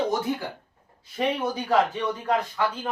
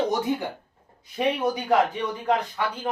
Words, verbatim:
অধিকার, সেই অধিকার যে অধিকার স্বাধীন